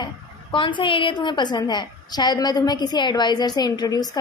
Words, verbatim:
कौन सा एरिया तुम्हें पसंद है? शायद मैं तुम्हें किसी एडवाइज़र से इंट्रोड्यूस